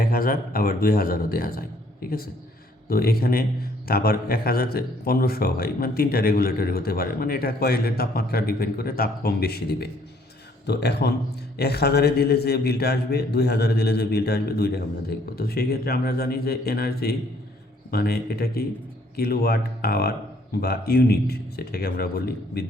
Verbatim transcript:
এক হাজার আবার দুই হাজারও দেওয়া যায়, ঠিক আছে। তো এখানে আবার এক হাজারতে পনেরোশো হয়, মানে তিনটা রেগুলেটরি হতে পারে, মানে এটা কয়েলের তাপমাত্রা ডিপেন্ড করে তাপ কম বেশি দিবে। তো এখন এক হাজারে দিলে যে বিলটা আসবে, দুই হাজারে দিলে যে বিলটা আসবে, দুইটাই আমরা দেখব। তো সেই ক্ষেত্রে আমরা জানি যে এনার্জি মানে এটা কি কিলোওয়াট আওয়ার বা ইউনিট, যেটাকে আমরা বলি বিদ্যুৎ